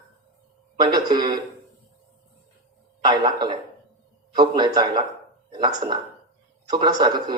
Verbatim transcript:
มันก็คือไตรลักษณ์อะไรทุกข์ในไตรลักษณ์ลักษณะทุกลักษณะก็คือ